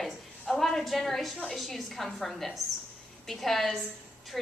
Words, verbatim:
A lot of generational issues come from this because